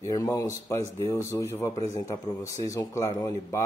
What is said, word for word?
Irmãos, paz de Deus, hoje eu vou apresentar para vocês um Clarone